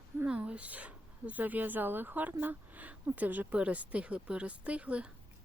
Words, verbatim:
Ну ось, зав'язали гарно. Ну, це вже перестигли, перестигли.